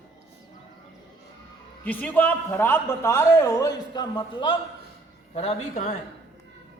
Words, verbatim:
किसी को आप खराब बता रहे हो, इसका मतलब खराबी कहाँ है?